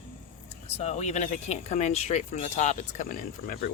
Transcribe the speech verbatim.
So even if it can't come in straight from the top, it's coming in from everywhere.